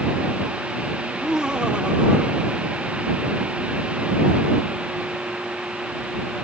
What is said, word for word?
(no speech)